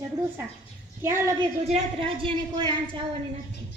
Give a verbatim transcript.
ઝઘડું શા? ત્યાં લગે ગુજરાત રાજ્યને કોઈ આંચ આવવાની નથી.